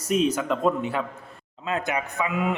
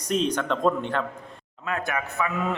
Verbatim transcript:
ซี่สันตพลนี่ครับมาจากฟัง